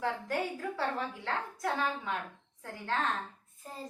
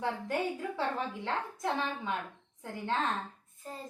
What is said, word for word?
ಬರ್ದೇ ಇದ್ರೂ ಪರವಾಗಿಲ್ಲ, ಚೆನ್ನಾಗಿ ಮಾಡು, ಸರಿನಾ? ಸರಿ.